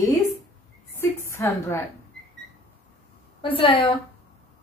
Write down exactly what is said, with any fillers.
is six hundred. മനസ്സിലായോ?